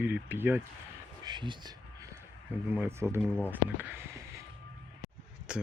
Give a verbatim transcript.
чотири, п'ять, шість. Я думаю, це один власник.